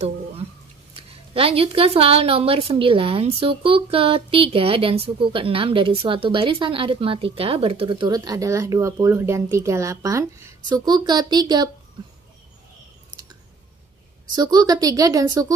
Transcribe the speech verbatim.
satu. Lanjut ke soal nomor sembilan. Suku ketiga dan suku keenam dari suatu barisan aritmatika berturut-turut adalah dua puluh dan tiga puluh delapan. Suku ketiga Suku ketiga dan suku